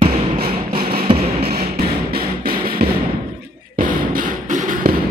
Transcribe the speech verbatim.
(no speech)